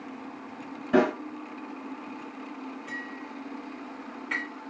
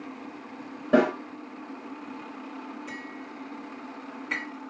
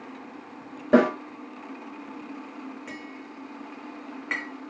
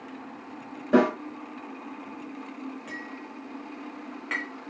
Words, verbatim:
(no speech)